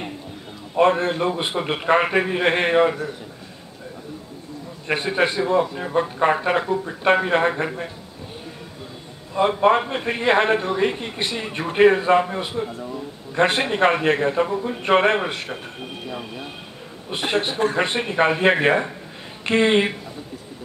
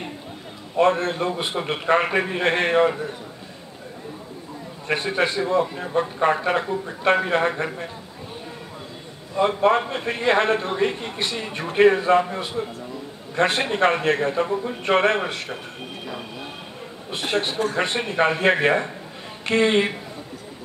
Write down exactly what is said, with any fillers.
और लोग उसको दुत्कारते भी रहे और जैसे तैसे वो अपने वक्त काटता रहा, खूब पिटता भी रहा घर में। और बाद में फिर ये हालत हो गई कि किसी झूठे इल्जाम में उसको घर से निकाल दिया गया था। वो कुल चौदह वर्ष का था। उस शख्स को घर से निकाल दिया गया कि